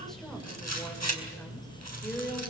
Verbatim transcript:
Strong when the warm weather comes, cereals